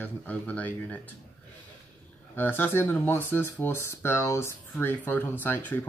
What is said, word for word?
as an overlay unit. Uh, so that's the end of the monsters for spells three, Photon Sanctuary.